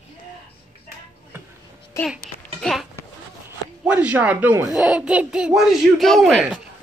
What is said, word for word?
What is y'all doing? What is you doing?